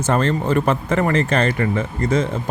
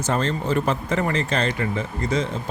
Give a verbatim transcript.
സമയം ഒരു പത്തര മണിയൊക്കെ ആയിട്ടുണ്ട്. ഇത്